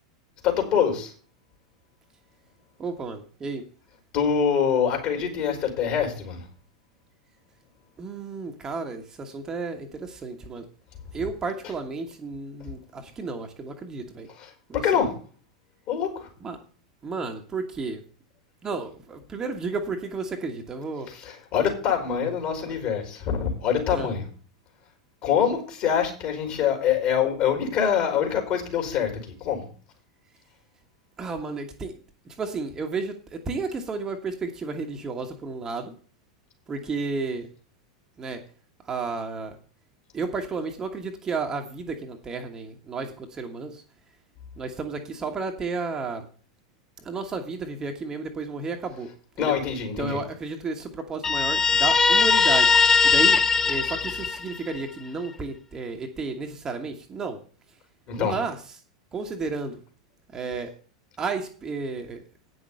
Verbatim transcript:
Statopoulos, Opa, mano. E aí? tu acredita em extraterrestre, mano? Hum, cara, esse assunto é interessante, mano. Eu, particularmente, hum, acho que não. Acho que eu não acredito, velho. Por Não que sei. não? Ô, louco. Ma- Mano, por quê? Não, primeiro diga por que que você acredita. Eu vou. Olha o tamanho do nosso universo. Olha o Ah, tamanho. Como que você acha que a gente é, é- é a é a única, a única coisa que deu certo aqui? Como? ah, mano, é que tem. Tipo assim, eu vejo. Tem a questão de uma perspectiva religiosa, por um lado, porque, né, a, eu particularmente não acredito que a, a vida aqui na Terra, nem nós enquanto seres humanos, nós estamos aqui só para ter a, a nossa vida, viver aqui mesmo, depois morrer e acabou, Não, entendeu? entendi, Então eu entendi. acredito que esse é o propósito maior da humanidade. E daí, eh, só que isso significaria que não tem eh, E T necessariamente? Não. Então, Mas, considerando eh, a, es- eh,